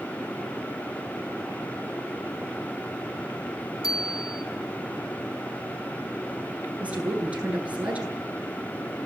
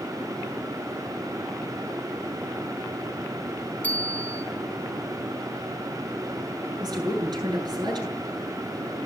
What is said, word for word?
Mister Wooten turned up his legend.